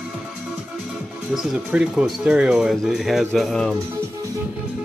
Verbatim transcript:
This is a pretty cool stereo as it has a um,